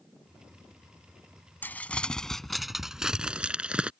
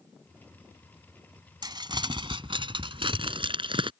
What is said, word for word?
(no speech)